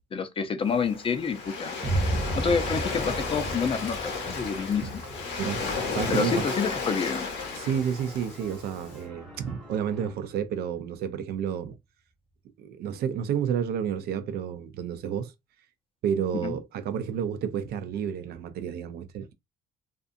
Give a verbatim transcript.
de los que se tomaba en serio y pucha. No te voy a prometer que pasé todo con buenas notas, desde el inicio. Pero sí, pero sí lo que fue bien. Sí, sí, sí, sí, sí, o sea, eh, obviamente me esforcé, pero no sé, por ejemplo, no sé, no sé cómo será allá en la universidad, pero donde sé vos, Ujú. pero acá, por ejemplo, vos te puedes quedar libre en las materias, digamos, ¿viste?